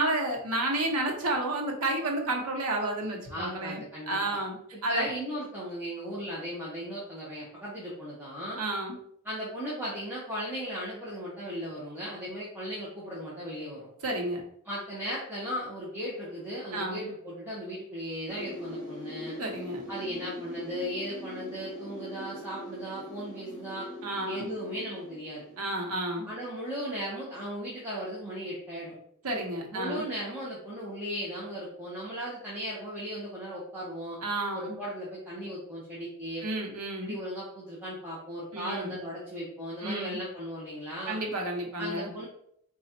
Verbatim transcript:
நானே நினைச்சாலும் அந்த கை வந்து கண்ட்ரோலே ஆகாதுன்னு வச்சுக்கோங்களேன். ஆகாது ஆ கண்டிப்பா. இப்ப அத இன்னொருத்தவங்க எங்க ஊர்ல அதே மாரி தான் இன்னொருத்தவங்க என் பக்கத்து வீட்டு பொண்ணு தான். ஆ. அந்த பொண்ணு பார்த்தீங்கன்னா, குழந்தைங்கள அனுப்புறதுக்கு மட்டும் வெளில வருங்க. அதே மாரி குழந்தைங்கள கூப்பிடுறதுக்கு மட்டும் வெளிய வரும். சரிங்க. மத்த நேரத்துலலாம் ஒரு கேட் இருக்குது. அந்த ஆ. கேட் போட்டுட்டு அந்த வீட்டுக்குள்ளேயே தான் இருக்கும் அந்த பொண்ணு. சரிங்க. அது என்ன பண்ணுது? ஏது பண்ணுது? தூங்குதா? சாப்பிடுதா? ஃபோன் பேசுதா? ஆ. எதுவுமே நமக்கு தெரியாது. ஆ, ஆ. ஆனா முழு நேரமும் அவங்க வீட்டுக்காரர் வரதுக்கு மணி எட்டு ஆயிடும். சரிங்க. ஆ. முழு நேரமும் அந்த பொண்ணு உள்ளேயே தாங்க இருக்கும். நம்மளாவது தனியா இருக்கும்போது வெளிய வந்து கொஞ்ச நேரம் உட்காருவோம். ஆ. ஒரு தோட்டத்துல போய் தண்ணி ஊத்துவோம் செடிக்கு. ம், ம். செடி ஒழுங்கா பூத்துருக்கான்னு பார்ப்போம். ஒரு கார் ம். இருந்தா தொடச்சு வைப்போம். இந்த மாரி ம். வேலைலாம் பண்ணுவோம் இல்லைங்களா? கண்டிப்பா, கண்டிப்பாங்க. அந்த பொண்ணு